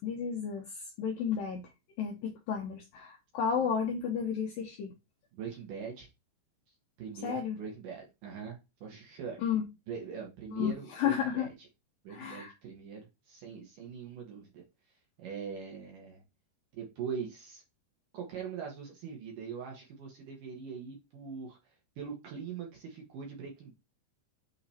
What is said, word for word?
This is Us, Breaking Bad, é, Peaky Blinders. Qual ordem que eu deveria assistir? Breaking Bad. Primeiro, Sério? Breaking Bad. Aham, uh-huh. For sure. Hum. Bre- uh, primeiro, hum. Breaking Bad. Breaking Bad primeiro, sem, sem nenhuma dúvida. É... Depois, qualquer uma das duas servida. Eu acho que você deveria ir por pelo clima que você ficou de Breaking